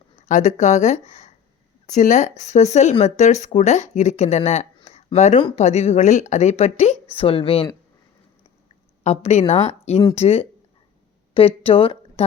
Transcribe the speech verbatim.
அதுக்காக சில special methods கூட இருக்கின்றன. வரும் பதிவுகளில் அதை பற்றி சொல்வேன். அப்படின்னா இன்று பெற்றோர்